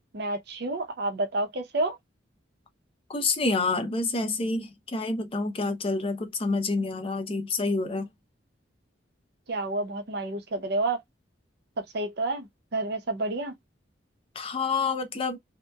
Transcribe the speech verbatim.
मैं अच्छी हूँ। आप बताओ कैसे हो। कुछ नहीं यार, बस ऐसे ही। क्या ही बताऊं, क्या चल रहा है कुछ समझ ही नहीं आ रहा, अजीब सा ही हो रहा है। क्या हुआ, बहुत मायूस लग रहे हो आप। सब सही तो है। घर में सब बढ़िया। हाँ मतलब